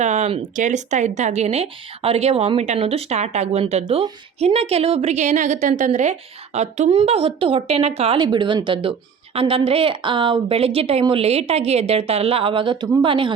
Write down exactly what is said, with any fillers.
ಕೇಳಿಸ್ತಾ ಇದ್ದಾಗೇ ಅವರಿಗೆ ವಾಮಿಟ್ ಅನ್ನೋದು ಸ್ಟಾರ್ಟ್ ಆಗುವಂಥದ್ದು. ಇನ್ನು ಕೆಲವೊಬ್ಬರಿಗೆ ಏನಾಗುತ್ತೆ ಅಂತಂದರೆ ತುಂಬ ಹೊತ್ತು ಹೊಟ್ಟೆನ ಖಾಲಿ ಬಿಡುವಂಥದ್ದು. ಅಂತಂದರೆ ಬೆಳಗ್ಗೆ ಟೈಮು ಲೇಟಾಗಿ ಎದ್ದೇಳ್ತಾರಲ್ಲ ಆವಾಗ ತುಂಬಾ